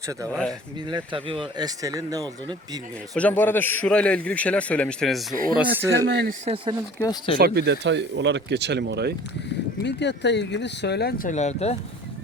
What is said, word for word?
da var. Evet. Millet tabii o Estel'in ne olduğunu bilmiyor. Hocam bu arada şurayla ilgili bir şeyler söylemiştiniz. Orası evet, hemen isterseniz göstereyim. Ufak bir detay olarak geçelim orayı. Midyat'la ilgili söylentilerde